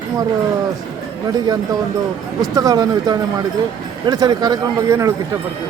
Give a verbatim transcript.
ಸುಮಾರು ನಡಿಗೆ ಅಂತ ಒಂದು ಪುಸ್ತಕಗಳನ್ನು ವಿತರಣೆ ಮಾಡಿದ್ರು. ಹೇಳಿ ಸರ್, ಈ ಕಾರ್ಯಕ್ರಮ ಬಗ್ಗೆ ಏನು ಹೇಳೋಕ್ಕೆ ಇಷ್ಟಪಡ್ತೀವಿ?